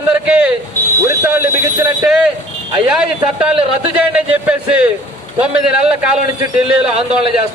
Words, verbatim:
అందరికీ ఉరితాళ్లు బిగించినట్టే అయ్యా ఈ చట్టాలు రద్దు చేయండి అని చెప్పేసి తొమ్మిది నెలల కాలం నుంచి ఢిల్లీలో ఆందోళన చేస్తారు.